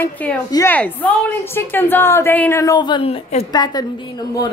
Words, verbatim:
Thank you. Yes. Rolling chickens all day in an oven is better than being a mother.